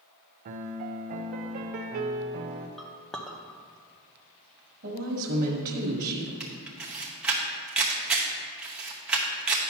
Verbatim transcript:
A wise woman too, she